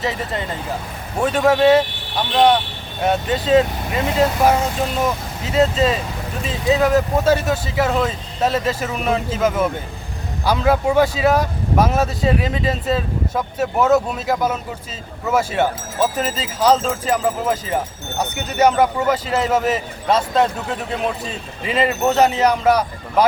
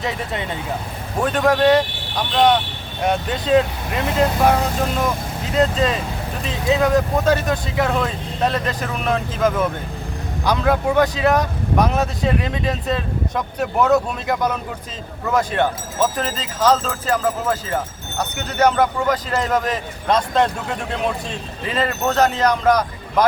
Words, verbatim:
যাইতে চাই না। এটা বৈধভাবে আমরা দেশের রেমিটেন্স বাড়ানোর জন্য বিদেশ যে যদি এইভাবে প্রতারিত শিকার হই তাহলে দেশের উন্নয়ন কিভাবে হবে? আমরা প্রবাসীরা বাংলাদেশের রেমিটেন্সের সবচেয়ে বড় ভূমিকা পালন করছি প্রবাসীরা, অর্থনৈতিক হাল ধরছি আমরা প্রবাসীরা। আজকে যদি আমরা প্রবাসীরা এইভাবে রাস্তায় দুকে দুকে মরছি, ঋণের বোঝা নিয়ে আমরা